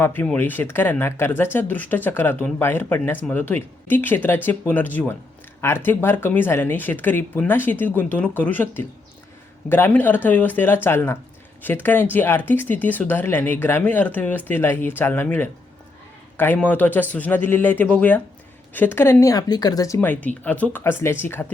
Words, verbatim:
माफीमुळे शेतकऱ्यांना कर्जाच्या दुष्टचक्रातून बाहेर पडण्यास मदत होईल। शेती क्षेत्राचे पुनर्जीवन, आर्थिक भार कमी झाल्याने शेतकरी पुन्हा शेतीत गुंतवणूक करू शकतील। ग्रामीण अर्थव्यवस्थेला चालना, शेतकऱ्यांची आर्थिक स्थिती सुधारल्याने ग्रामीण अर्थव्यवस्थेलाही चालना मिळेल। काही महत्त्वाच्या सूचना दिलेल्या आहेत ते बघूया। शेतकऱ्यांनी आपली कर्जाची माहिती अचूक असल्याची खात्री